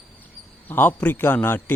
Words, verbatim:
Africa நாட்டில்